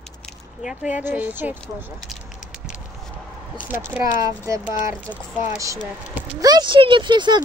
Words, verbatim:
Ja pojadę już się otworzę. To jest naprawdę bardzo kwaśne. Weź się nie przesadzaj.